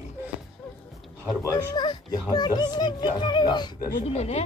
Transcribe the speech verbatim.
हर वर्ष यहाँ दस से ग्यारह लाख दर्शनार्थी